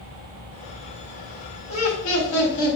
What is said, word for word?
(no speech)